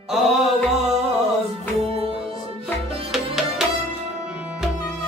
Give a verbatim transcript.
आवाज